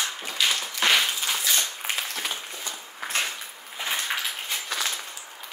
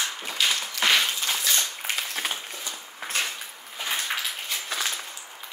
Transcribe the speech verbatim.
(no speech)